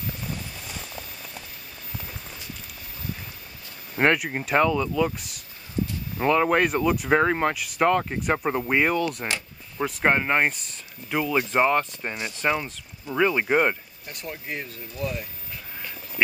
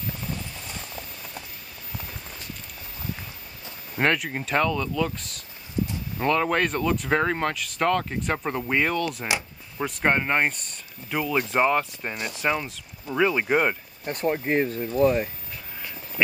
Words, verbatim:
And as you can tell, it looks, in a lot of ways, it looks very much stock, except for the wheels, and of course it's got a nice dual exhaust, and it sounds really good. That's what gives it away.